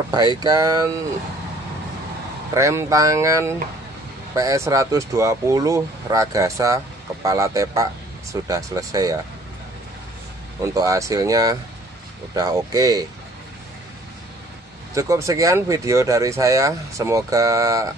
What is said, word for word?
Perbaikan rem tangan P S seratus dua puluh Ragasa kepala tepak sudah selesai ya. Untuk hasilnya udah oke. Cukup sekian video dari saya. Semoga